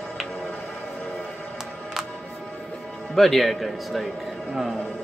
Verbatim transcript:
But yeah guys, like uh,